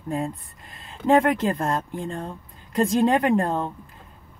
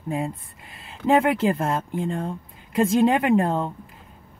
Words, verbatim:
never give up, you know, because you never know.